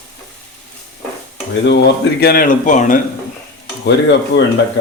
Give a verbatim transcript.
ഇത് ഓർത്തിരിക്കാൻ എളുപ്പമാണ്. ഒരു കപ്പ് വെണ്ടക്ക,